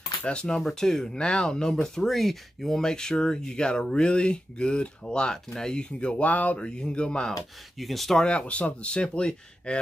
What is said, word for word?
That's number two. Now, number three, you want to make sure you got a really good lot. Now, you can go wild or you can go mild. You can start out with something simply as